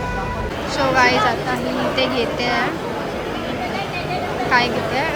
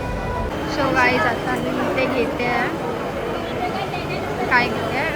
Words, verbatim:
so guys आता ही इथे घेते आहे, काय घेते आहे,